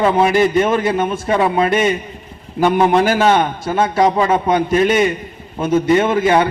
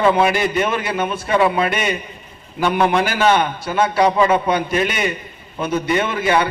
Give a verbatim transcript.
ಮಾಡಿ ದೇವರಿಗೆ ನಮಸ್ಕಾರ ಮಾಡಿ ನಮ್ಮ ಮನೆನ ಚೆನ್ನಾಗಿ ಕಾಪಾಡಪ್ಪ ಅಂತೇಳಿ ಒಂದು ದೇವರಿಗೆ